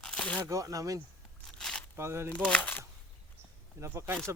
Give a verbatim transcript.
ginagawa namin. Pag halimbawa pinapakain sa